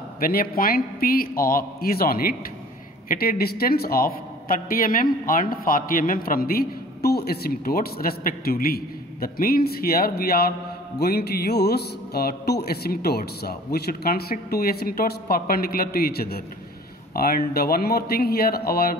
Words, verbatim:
when a point P is on it at a distance of thirty millimeters and forty millimeters from the two asymptotes respectively. That means here we are going to use uh, two asymptotes. Uh, we should construct two asymptotes perpendicular to each other. And uh, one more thing here, our